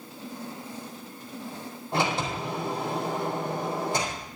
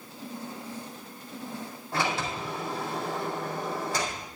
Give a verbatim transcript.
(no speech)